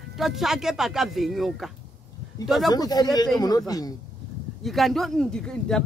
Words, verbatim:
totsvake pakabve nyoka ndoda kuziye penyu ikando